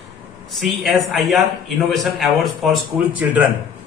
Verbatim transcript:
C S I R Innovation Awards for School Children.